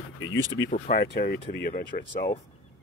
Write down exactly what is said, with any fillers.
It used to be proprietary to the adventure itself,